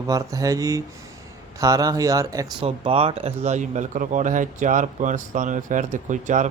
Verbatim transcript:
ਵਰਤ ਹੈ ਜੀ ਅਠਾਰਾਂ ਹਜ਼ਾਰ ਇੱਕ ਸੌ ਬਾਹਠ। ਇਸ ਦਾ ਜੀ ਮਿਲਕ ਰਿਕਾਰਡ ਹੈ ਚਾਰ ਪੁਆਇੰਟ ਸਤਾਨਵੇਂ ਫੈਟ। ਦੇਖੋ ਜੀ ਚਾਰ